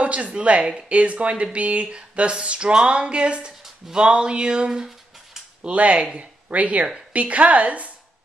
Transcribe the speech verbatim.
coach's leg is going to be the strongest volume leg right here, because